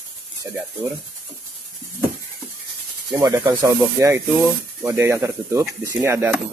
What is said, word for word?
bisa diatur. Ini mode konsol box-nya itu mode yang tertutup. Di sini ada tempat